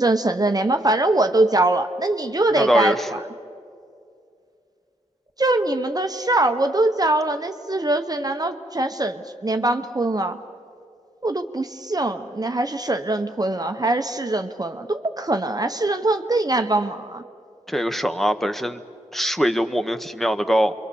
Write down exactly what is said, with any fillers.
省省着点吧，反正我都交了，那你就得该死。就你们的事儿，我都交了，那四十多岁难道全省联邦吞了？我都不信，那还是省政吞了，还是市政吞了，都不可能啊！市政吞更应该帮忙啊。这个省啊，本身税就莫名其妙的高。